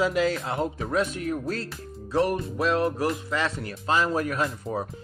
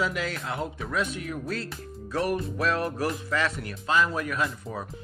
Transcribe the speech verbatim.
Sunday. I hope the rest of your week goes well, goes fast, and you find what you're hunting for.